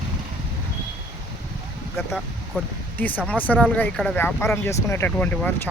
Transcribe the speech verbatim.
గత కొద్ది సంవత్సరాలుగా ఇక్కడ వ్యాపారం చేసుకునేటటువంటి వారు